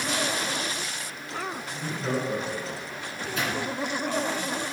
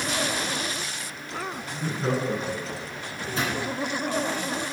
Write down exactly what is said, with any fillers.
(no speech)